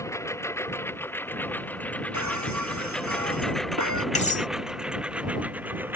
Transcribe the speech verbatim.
(no speech)